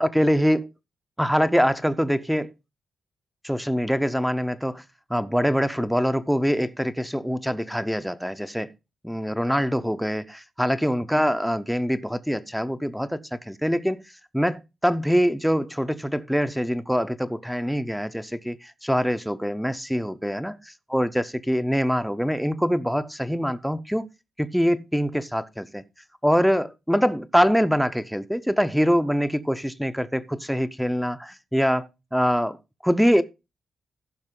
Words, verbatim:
अकेले ही हालाँकि आजकल तो देखिए सोशल मीडिया के ज़माने में तो अ, बड़े-बड़े फुटबॉलरों को भी एक तरीके से ऊँचा दिखा दिया जाता है। जैसे उम, रोनाल्डो हो गए, हालाँकि उनका अ, गेम भी बहुत ही अच्छा है, वो भी बहुत अच्छा खेलते हैं। लेकिन मैं तब भी जो छोटे-छोटे प्लेयर्स हैं जिनको अभी तक उठाया नहीं गया है, जैसे कि सुआरेज़ हो गए, मेस्सी हो गए, है ना? और जैसे कि नेमार हो गए, मैं इनको भी बहुत सही मानता हूँ। क्यों? क्योंकि ये टीम के साथ खेलते हैं और मतलब तालमेल बना के खेलते हैं, ज़्यादा हीरो बनने की कोशिश नहीं करते, खुद से ही खेलना या अ, खुद ही